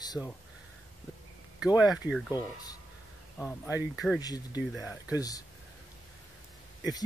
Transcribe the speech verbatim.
So go after your goals. Um, I'd encourage you to do that, because